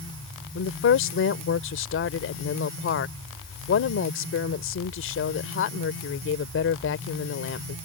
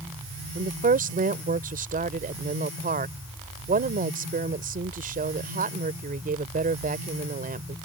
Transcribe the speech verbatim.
When the first lamp works were started at Menlo Park, one of my experiments seemed to show that hot mercury gave a better vacuum in the lamp than